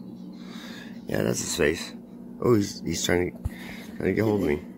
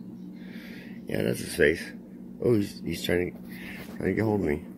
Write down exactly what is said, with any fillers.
Yeah, that's his face. Oh, he's he's trying to trying to get hold of me.